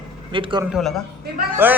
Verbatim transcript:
नीट करून ठेवलं का?